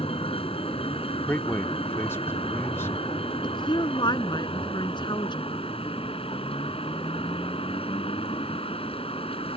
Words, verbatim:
Great way to keep pace with your waves. A clear limelight is very intelligent.